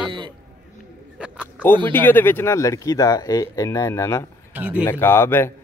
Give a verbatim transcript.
ਉਹ ਵੀਡੀਓ ਦੇ ਵਿੱਚ ਨਾ ਲੜਕੀ ਦਾ ਇਹ ਇੰਨਾ ਇੰਨਾ ਨਾ ਨਕਾਬ ਹੈ